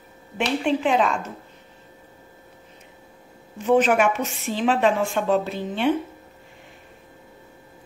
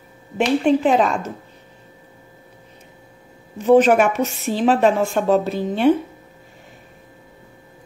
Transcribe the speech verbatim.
bem temperado. Vou jogar por cima da nossa abobrinha.